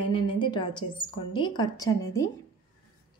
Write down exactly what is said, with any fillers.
Line అనేది draw చేసుకోండి. ఖర్చు అనేది